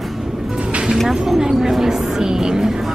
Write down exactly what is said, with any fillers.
Nothing I'm really seeing.